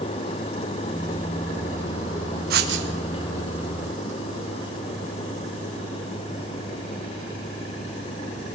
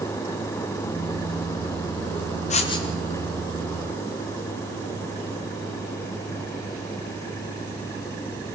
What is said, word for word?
(no speech)